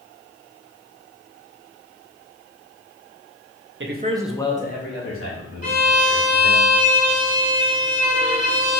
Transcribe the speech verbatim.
It refers as well to every other type of moving picture.